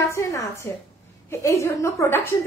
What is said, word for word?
আছে না আছে, এই জন্য প্রোডাকশন